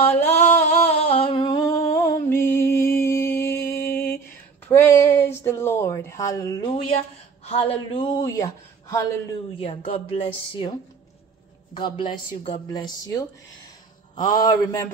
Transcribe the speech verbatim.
Ọlọ́run mi. Praise the Lord. Hallelujah. Hallelujah. Hallelujah. God bless you. God bless you. God bless you. Oh, remember.